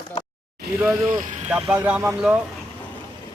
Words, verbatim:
ఈరోజు డబ్బా గ్రామంలో